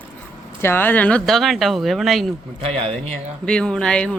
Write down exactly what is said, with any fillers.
ਚਾਹ ਜਾਨੂੰ ਅੱਧਾ ਘੰਟਾ ਹੋ ਗਿਆ ਬਣਾਈ ਨੂੰ। ਮਿੱਠਾ ਜ਼ਿਆਦਾ ਨਹੀਂ ਹੈਗਾ ਵੀ ਹੁਣ ਆਏ ਹੁਣ